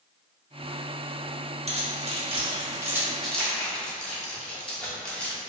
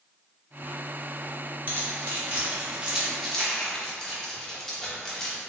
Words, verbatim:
(no speech)